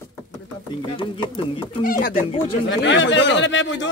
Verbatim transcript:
Tinggi tinggi tinggi tinggi tinggi.